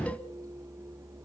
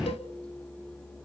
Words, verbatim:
(no speech)